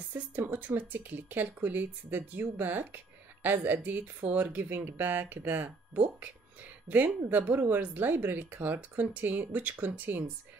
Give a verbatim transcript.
The system automatically calculates the due back as a date for giving back the book. Then the borrower's library card contain, which contains